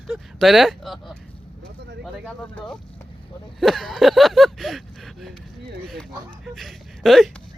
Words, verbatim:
তাই রে অনেক আনন্দ অনেক এই